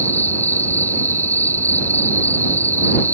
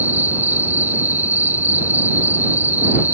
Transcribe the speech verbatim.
(no speech)